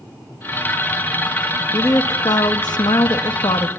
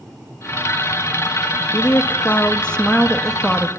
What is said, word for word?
Julia Cloud smiled at the thought of